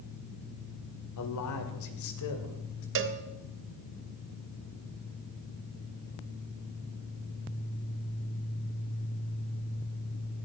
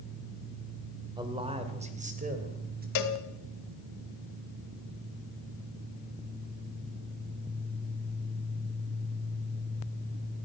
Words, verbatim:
Alive was he still.